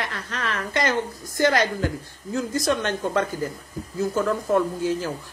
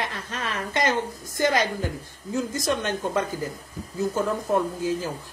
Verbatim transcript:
aha kay seraay du nabi ñun gisoon nañ ko barki dem ñu ko doon xool mu ngi ñëw